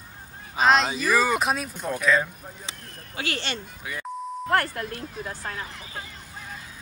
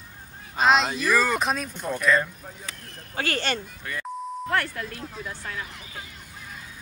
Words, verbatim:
Are you coming for camp? Okay, and okay. What is the link to the sign up for camp?